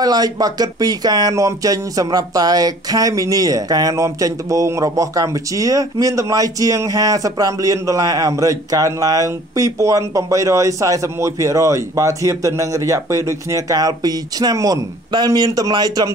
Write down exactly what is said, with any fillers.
lại bà kết pi ca nôm chênh sầm rạp tại khai mì nìa ca nôm chênh tờ bông rồi bỏ Campuchia miên tầm lai chiêng ha sập ram liên đô la Americการลางปีปอนปมไปโดยสายสมุยเพียรอยบาเทียบตัวนังระยะไปโดยเนียกาลปีชนะมนได้มีตำไล